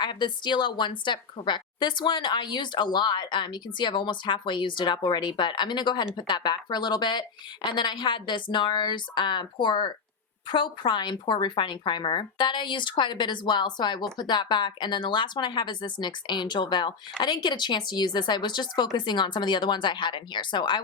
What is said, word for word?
I have the Stila One Step Correct. This one I used a lot. Um, you can see I've almost halfway used it up already, but I'm going to go ahead and put that back for a little bit. And then I had this NARS um, Pore Pro Prime Pore Refining Primer. That I used quite a bit as well, so I will put that back. And then the last one I have is this N Y X Angel Veil. I didn't get a chance to use this. I was just focusing on some of the other ones I had in here. So I